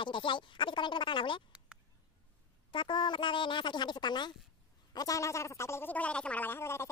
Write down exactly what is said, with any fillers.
Packing कैसी आई आप इस कमेंट में बताना भूले। तो आपको मतलब नया साल की हार्दिक शुभकामनाएं। अगर चैनल नया हो चैनल को सब्सक्राइब कर लीजिए। दो हज़ार इक्कीस का मॉडल आया है, दो हज़ार इक्कीस